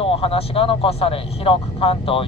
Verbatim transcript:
お話が残され、広く関東